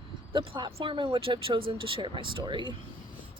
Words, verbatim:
the platform in which I've chosen to share my story.